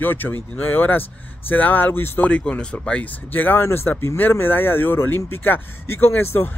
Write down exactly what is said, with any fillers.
dieciocho, veintinueve horas, se daba algo histórico en nuestro país. Llegaba nuestra primer medalla de oro olímpica y con esto